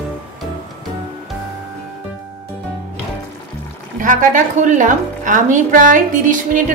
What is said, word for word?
ঢাকাটা খুললাম। আমি প্রায় তিরিশ মিনিট